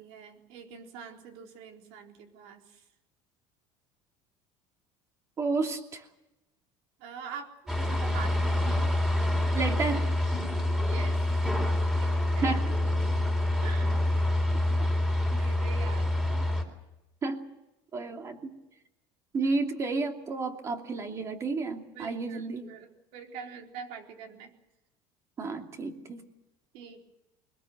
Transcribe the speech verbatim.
है एक इंसान से दूसरे इंसान के पास। पोस्ट। आ, आप लेटर। कोई बात नहीं, जीत गई अब तो। आप आप खिलाइएगा, ठीक है? आइए जल्दी। फिर कल मिलता है पार्टी करने। हाँ ठीक ठीक ठीक।